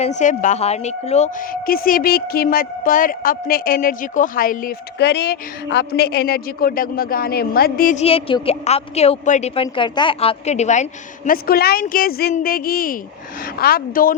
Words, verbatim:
से बाहर निकलो, किसी भी कीमत पर अपने एनर्जी को हाई लिफ्ट करें, अपने एनर्जी को डगमगाने मत दीजिए, क्योंकि आपके ऊपर डिपेंड करता है आपके डिवाइन मस्कुलाइन के ज़िंदगी। आप दोनों